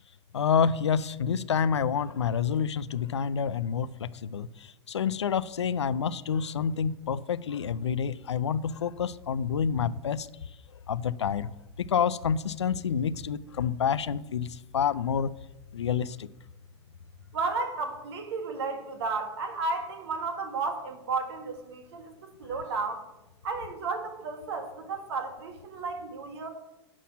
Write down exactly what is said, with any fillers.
Uh, yes, this time I want my resolutions to be kinder and more flexible. So instead of saying I must do something perfectly every day, I want to focus on doing my best of the time because consistency mixed with compassion feels far more realistic. Well, I completely relate to that, and I think one of the most important resolutions is to slow down and enjoy the process because celebration like New Year